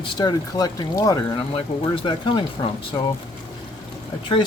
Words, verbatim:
started collecting water, and I'm like, well, where's that coming from? So I traced